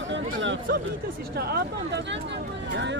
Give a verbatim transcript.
So bietet sich der ab und dann... Ja, ja.